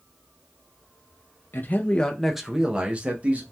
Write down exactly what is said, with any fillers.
And Henriot next realized that these